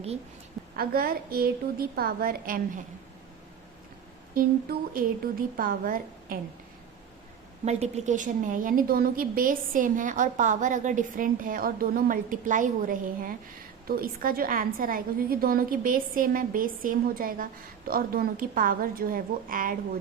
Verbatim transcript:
अगर a to the power m है into A to the power n multiplication में है, यानी दोनों की बेस सेम है और पावर अगर डिफरेंट है और दोनों मल्टीप्लाई हो रहे हैं, तो इसका जो आंसर आएगा, क्योंकि दोनों की बेस सेम है, बेस सेम हो जाएगा तो और दोनों की पावर जो है वो ऐड हो